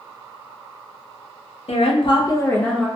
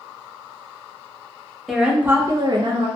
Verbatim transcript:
They're unpopular and unorthodox.